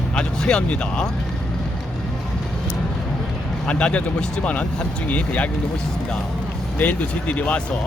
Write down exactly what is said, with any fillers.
아주 화려합니다. 아, 낮에도 멋있지만 밤중에 그 야경도 멋있습니다. 내일도 저희들이 와서